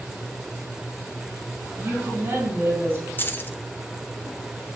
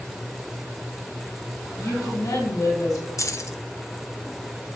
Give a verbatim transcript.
Beautiful men wear those.